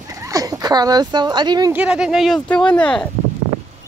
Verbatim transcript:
Carlos, so I didn't even get it. I didn't know you was doing that.